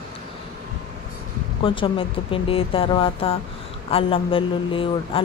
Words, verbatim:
కొంచెం మెంతిపిండి, తర్వాత అల్లం వెల్లుల్లి